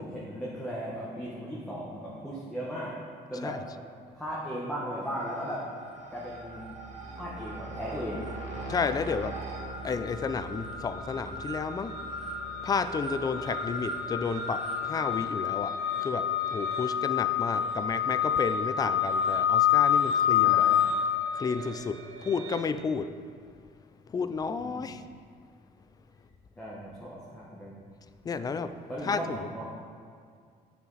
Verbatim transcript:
เห็นเลแคลร์แบบปียี่สิบสองแบบพุชเยอะมากจนแบบพลาดเองบ้างเลยบ้างแล้วก็แบบกลายเป็นพลาดเองแบบแพ้ตัวเองใช่แล้วเดี๋ยวแบบไอ้ไอ้สนามสองสนามที่แล้วมั้งพลาดจนจะโดนแทร็กลิมิตจะโดนปรับห้าวิอยู่แล้วอ่ะคือแบบโหพุชกันหนักมากกับแม็กแม็กก็เป็นไม่ต่างกันแต่ออสการ์นี่มันคลีนแบบคลีนสุดๆพูดก็ไม่พูดพูดน้อยใช่ชอบออสการ์เนี่ยแล้วแบบถ้าถึง